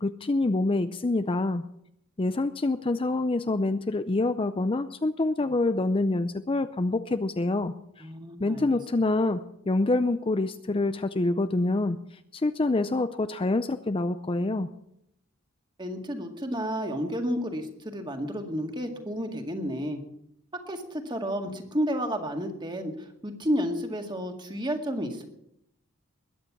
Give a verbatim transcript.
루틴이 몸에 익습니다. 예상치 못한 상황에서 멘트를 이어가거나 손동작을 넣는 연습을 반복해 보세요. 아, 멘트 알겠어. 노트나 연결 문구 리스트를 자주 읽어두면 실전에서 더 자연스럽게 나올 거예요. 멘트 노트나 연결 문구 리스트를 만들어 두는 게 도움이 되겠네. 팟캐스트처럼 즉흥 대화가 많을 땐 루틴 연습에서 주의할 점이 있을까?